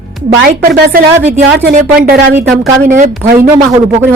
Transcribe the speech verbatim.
Bike પર બેસેલા વિદ્યાર્થીઓને પણ ડરાવી ધમકાવીને ભયનો માહોલ ઉભો કર્યો.